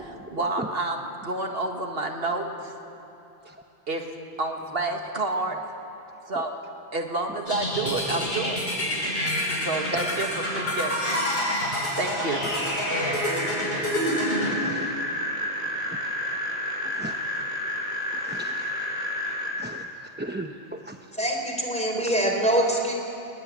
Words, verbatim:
while I'm going over my notes. It's on flashcards, so as long as I do it, I'm doing it. So that's it for me. Yes. Thank you. Thank you, twin. We have no excuse.